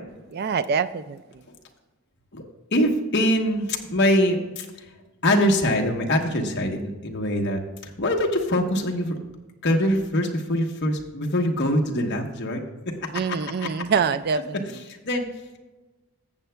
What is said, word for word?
Yeah, definitely. If in my other side, or my attitude side, in, in a way that why don't you focus on your career first before you first before you go into the labs, right? Mm-hmm, mm-hmm. Yeah, definitely. Then